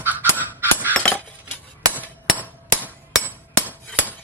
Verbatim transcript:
(no speech)